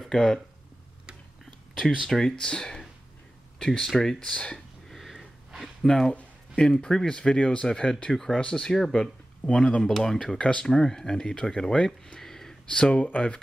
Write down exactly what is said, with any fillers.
I've got two straights, two straights. Now, in previous videos I've had two crosses here, but one of them belonged to a customer and he took it away. So I've